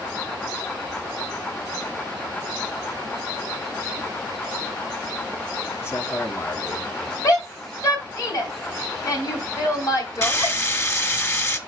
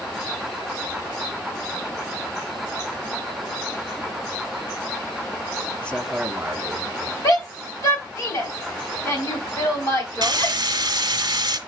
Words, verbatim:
Except our Marley. Mister Penis, can you fill my toilet?